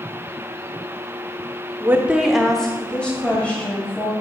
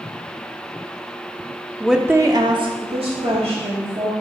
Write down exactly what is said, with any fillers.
Would they ask this question for